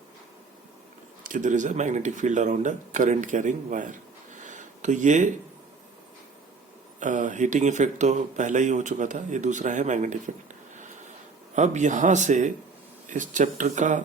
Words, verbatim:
कि there is a magnetic field around a current carrying wire. तो ये heating uh, effect तो पहले ही हो चुका था, ये दूसरा है मैग्नेटिक इफेक्ट. अब यहां से इस चैप्टर का